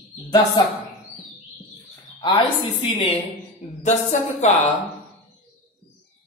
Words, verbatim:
दशक, आईसीसी ने दशक का